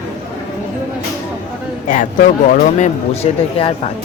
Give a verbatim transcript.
এত গরমে বসে থেকে আর